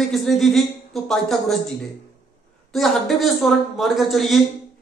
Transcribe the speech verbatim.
किसने दी थी? तो पाइथागोरस जी ने। तो ये हंड्रेड बेस सोलन मानकर चलिए